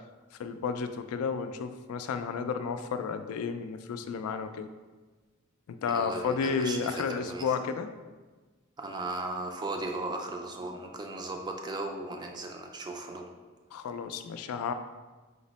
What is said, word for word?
في البادجت وكده، ونشوف مثلا هنقدر نوفر قد ايه من الفلوس اللي معانا وكده. انت والله فاضي ماشي، اخر فكرة الاسبوع كويسة. كده؟ أنا فاضي أهو آخر الأسبوع، ممكن نظبط كده وننزل نشوف هدوم. خلاص ماشي. ه-